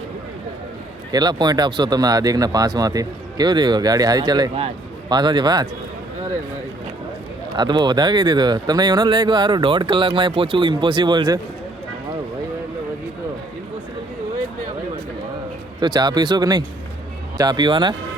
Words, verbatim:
કેટલા પોઈન્ટ આપશો તમે હાર્દિકને પાંચમાંથી? કેવું થયું, ગાડી સારી ચાલે? પાંચમાંથી પાંચ? આ તો બહુ વધારે કહી દીધું. તમને એવું નથી લાગ્યું સારું દોઢ કલાકમાં એ પહોંચવું ઇમ્પોસિબલ છે? તો ચા પીશો કે નહીં? ચા પીવાના?